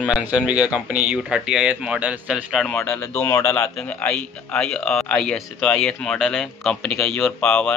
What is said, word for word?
Mention भी किया company you thirty I S model, self start model है। दो मॉडल आते हैं, आई आई आई एस, तो आई एस मॉडल है कंपनी का ये, और पावर